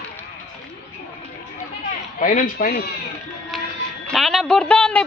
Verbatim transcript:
పైనుంచి పైనుంచి నాన్న బురద ఉంది